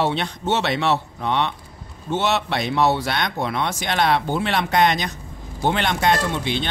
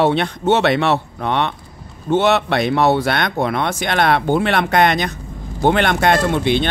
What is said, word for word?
màu nhá, đũa bảy màu. Đó, đũa bảy màu giá của nó sẽ là bốn mươi lăm k nhá. bốn mươi lăm k cho một vỉ nhá.